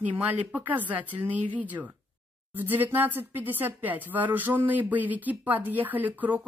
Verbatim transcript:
снимали показательные видео. В девятнадцать пятьдесят пять вооруженные боевики подъехали к Крокусу